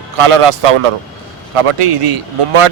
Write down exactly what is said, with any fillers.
కాల రాస్తూ ఉన్నారు. కాబట్టి ఇది ముమ్మాటి